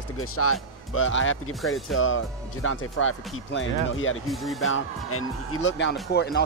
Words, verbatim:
It's a good shot. But I have to give credit to uh, Jadante Frye for keep playing. Yeah. You know, he had a huge rebound, and he looked down the court and